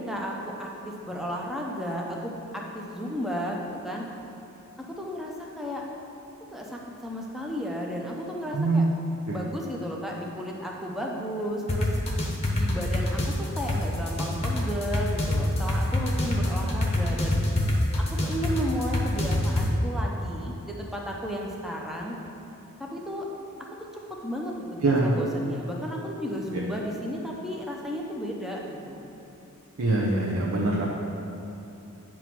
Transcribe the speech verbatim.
ketika aku aktif berolahraga, aku aktif zumba gitu kan, aku tuh ngerasa kayak aku gak sakit sama sekali ya, dan aku tuh ngerasa kayak bagus gitu loh Kak, di kulit aku bagus, terus di badan aku tuh kayak gak gampang pegel gitu loh setelah aku rutin berolahraga. Dan aku tuh ingin memulai kebiasaanku lagi di tempat aku yang sekarang, tapi tuh aku tuh cepet banget gitu bisa bosannya. Bahkan aku tuh juga zumba di sini tapi rasanya tuh beda gitu. Iya iya iya benar Kak.